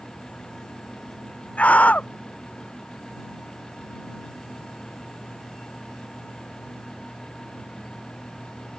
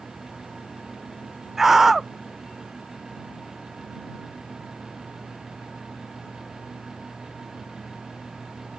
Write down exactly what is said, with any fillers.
No!